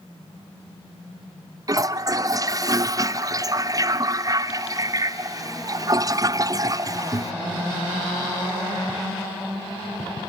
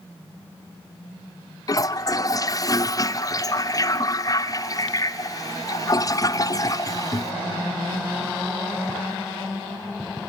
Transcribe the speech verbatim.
(no speech)